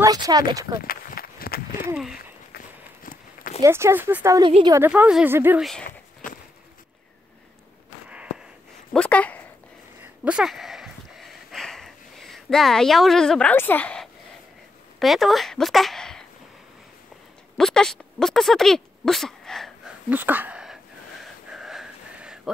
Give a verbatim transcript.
площадочка. Я сейчас поставлю видео на паузу и заберусь. Буска? Буса? Да, я уже забрался. Поэтому, Буска. Буска, Буска, смотри. Буса. Буска.